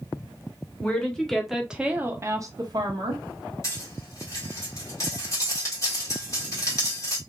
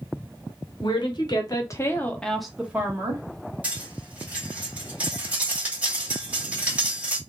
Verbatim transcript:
"Where did you get that tail?" asked the farmer.